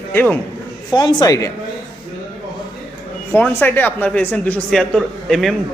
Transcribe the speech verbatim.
এবং ফ্রন্ট সাইডে ফ্রন্ট সাইডে আপনারা পেয়েছেন দুশো ছিয়াত্তর এম এম